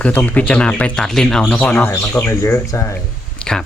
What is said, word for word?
คือต้องพิจารณาไปตัดเล่นเอานะพ่อเนาะใช่มันก็ไม่เยอะใช่ครับ